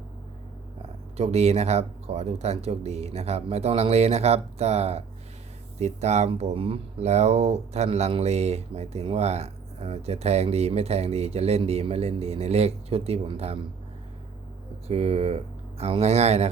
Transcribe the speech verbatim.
โชคดีนะครับขอทุกท่านโชคดีนะครับไม่ต้องลังเลนะครับถ้าติดตามผมแล้วท่านลังเลหมายถึงว่าจะแทงดีไม่แทงดีจะเล่นดีไม่เล่นดีในเลขชุดที่ผมทำคือเอาง่ายๆนะ